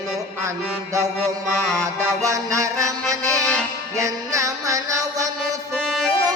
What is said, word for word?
ಅಂದವು ಮಾಧವನರ ಮನೆ ಎನ್ನ ಮನವನು